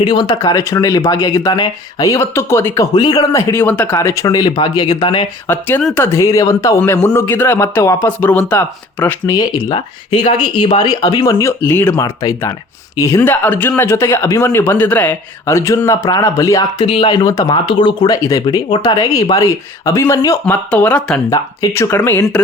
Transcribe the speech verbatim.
ಹಿಡಿಯುವಂಥ ಕಾರ್ಯಾಚರಣೆಯಲ್ಲಿ ಭಾಗಿಯಾಗಿದ್ದಾನೆ. ಐವತ್ತಕ್ಕೂ ಅಧಿಕ ಹುಲಿಗಳನ್ನು ಹಿಡಿಯುವಂಥ ಕಾರ್ಯಾಚರಣೆಯಲ್ಲಿ ಭಾಗಿಯಾಗಿದ್ದಾನೆ. ಅತ್ಯಂತ ಧೈರ್ಯವಂತ, ಒಮ್ಮೆ ಮುನ್ನುಗ್ಗಿದ್ರೆ ಮತ್ತೆ ವಾಪಸ್ ಬರುವಂಥ ಪ್ರಶ್ನೆಯೇ ಇಲ್ಲ. ಹೀಗಾಗಿ ಈ ಬಾರಿ ಅಭಿಮನ್ಯು ಲೀಡ್ ಮಾಡ್ತಾ ಇದ್ದಾನೆ. ಈ ಹಿಂದೆ ಅರ್ಜುನ್ನ ಜೊತೆಗೆ ಅಭಿಮನ್ಯು ಬಂದಿದ್ರೆ ಅರ್ಜುನ್ನ ಪ್ರಾಣ ಬಲಿ ಆಗ್ತಿರಲಿಲ್ಲ ಎನ್ನುವಂಥ ಮಾತುಗಳು ಕೂಡ ಇದೆ ಬಿಡಿ. ಒಟ್ಟಾರೆಯಾಗಿ ಈ ಬಾರಿ ಅಭಿಮನ್ಯು ಮತ್ತವರ ತಂಡ ಹೆಚ್ಚು ಕಡಿಮೆ ಎಂಟು